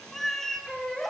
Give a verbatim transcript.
(no speech)